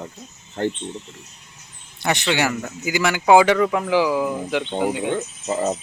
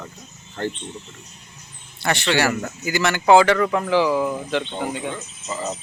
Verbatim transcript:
Height కూడా పెరుగుతుంది. అశ్వగంధ ఇది మనకి పౌడర్ రూపంలో దొరుకుతుంది కదా.